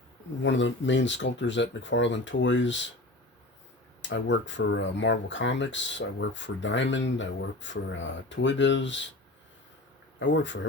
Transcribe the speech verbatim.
one of the main sculptors at McFarlane Toys. I worked for uh, Marvel Comics. I worked for Diamond. I worked for uh, Toy Biz. I worked for